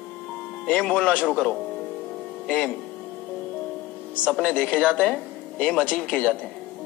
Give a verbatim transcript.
M बोलना शुरू करो। एम। सपने देखे जाते हैं, एम अचीव किए जाते हैं।